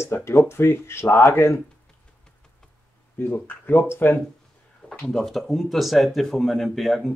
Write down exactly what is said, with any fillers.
Da klopfe ich, schlagen, ein bisschen klopfen und auf der Unterseite von meinen Bergen